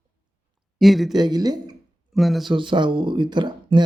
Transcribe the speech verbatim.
ಈ ರೀತಿಯಾಗಿ ಇಲ್ಲಿ ನೆನೆಸೋ ಸಾವು ಈ ಥರ